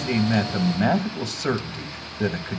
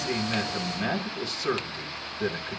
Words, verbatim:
a mathematical certainty that a